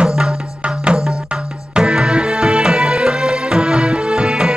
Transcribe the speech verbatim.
(no speech)